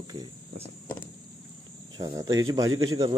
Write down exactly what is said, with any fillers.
Okay असं छान. आता ह्याची भाजी कशी करणार?